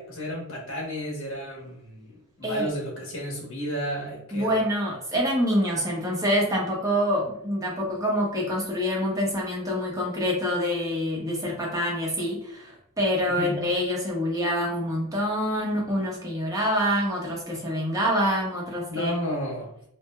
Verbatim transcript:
O sea, eran patanes, eran malos Eh, de lo que hacían en su vida, ¿qué eran? bueno, eran niños, entonces tampoco, tampoco como que construían un pensamiento muy concreto de, de ser patán y así, pero Ujú. entre ellos se bulleaban un montón, unos que lloraban, otros que se vengaban, otros que... No.